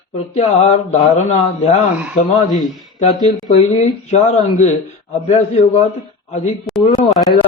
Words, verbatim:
प्रत्याहार, धारणा, ध्यान, समाधी त्यातील पहिली चार अंगे अभ्यास योगात आधी पूर्ण व्हायला